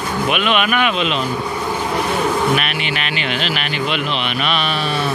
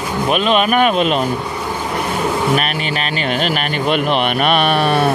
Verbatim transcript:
बोल्नु भएन बोल्नु नानी नानी होइन नानी बोल्नु भएन।